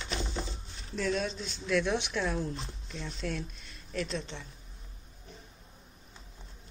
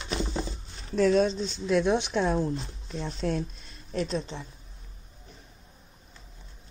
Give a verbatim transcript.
de dos, de dos cada uno, que hacen el total.